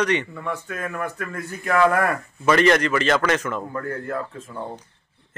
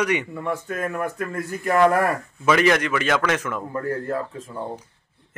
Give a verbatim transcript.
जी नमस्ते नमस्ते मनीष जी, क्या हाल है? बढ़िया जी बढ़िया, अपने सुनाओ। बढ़िया जी, आपके सुनाओ।